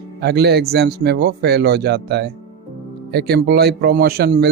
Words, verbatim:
अगले एग्जाम्स में वो फेल हो जाता है। एक एम्प्लॉय प्रमोशन मिल